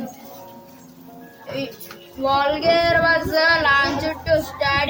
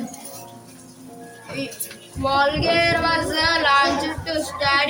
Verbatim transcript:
Volgaire was a launched to study